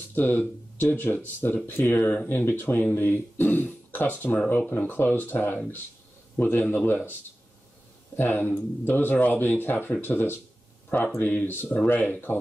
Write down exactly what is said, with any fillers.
the digits that appear in between the customer open and close tags within the list. And those are all being captured to this properties array called